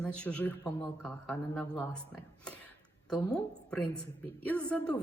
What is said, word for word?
на чужих помилках, а не на власних. Тому, в принципі, із задоволенням